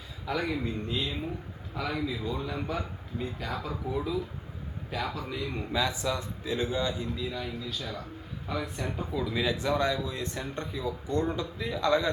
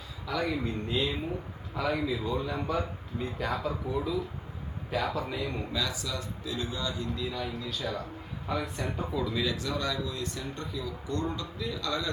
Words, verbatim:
అలాగే మీ నేము, అలాగే మీ roll number, మీ paper code, paper నేము మ్యాథ్సా, తెలుగా, హిందీనా, English అలా, అలాగే సెంటర్ కోడ్, మీరు ఎగ్జామ్ రాయబోయే సెంటర్కి ఒక కోడ్ ఉంటుంది. అలాగే